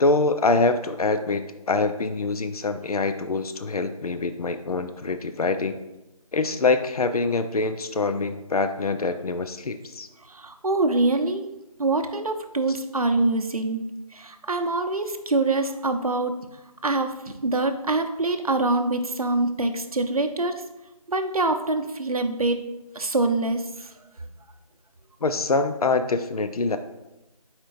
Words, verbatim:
Though I have to admit, I have been using some A I tools to help me with my own creative writing. It's like having a brainstorming partner that never sleeps. Oh, really? What kind of tools are you using? I'm always curious about I have that I have played around with some text generators, but they often feel a bit soulless. But some are definitely li-